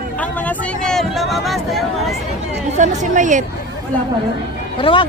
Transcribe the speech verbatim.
Ang mga singer, lumabas na yung mga singer. Nasaan na si Mayet? Wala pa rin. Pero wag